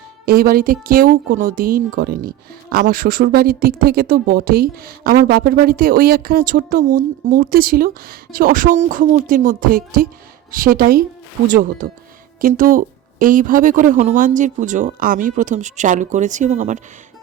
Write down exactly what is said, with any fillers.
এই বাড়িতে কেউ কোনো দিন করেনি। আমার শ্বশুর বাড়ির দিক থেকে তো বটেই, আমার বাপের বাড়িতে ওই একখানা ছোট্ট মূর্তি ছিল, সে অসংখ্য মূর্তির মধ্যে একটি, সেটাই পুজো হতো। কিন্তু এইভাবে করে হনুমানজির পুজো আমি প্রথম চালু করেছি এবং আমার